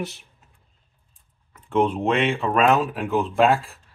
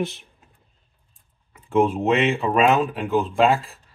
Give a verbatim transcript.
goes way around and goes back